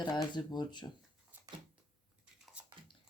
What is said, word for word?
Terazi burcu.